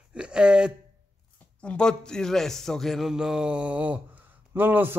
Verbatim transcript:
È un po' il resto che non, ho, non lo so.